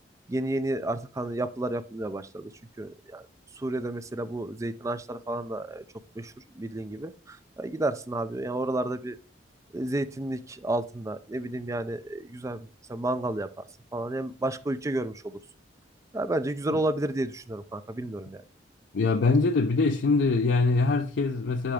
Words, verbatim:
Yeni yeni artık hani yapılar yapılmaya başladı. Çünkü yani Suriye'de mesela bu zeytin ağaçları falan da e, çok meşhur bildiğin gibi. Ya gidersin abi yani oralarda bir e, zeytinlik altında ne bileyim yani e, güzel mesela mangal yaparsın falan. Hem başka ülke görmüş olursun. Ya bence güzel olabilir diye düşünüyorum kanka bilmiyorum yani. Ya bence de bir de şimdi yani herkes mesela